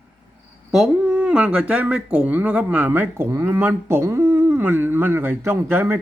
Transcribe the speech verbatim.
ป๋งมันก็ใช้ไม้กงนะครับมาไม้กงมันป๋งมันมันก็ต้องใช้ไม้